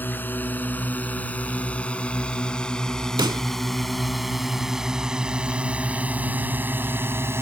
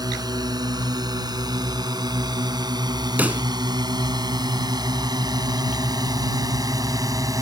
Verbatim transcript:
(no speech)